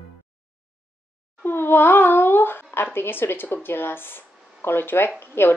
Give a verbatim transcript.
Wow, artinya sudah cukup jelas. Kalau cuek, ya udah.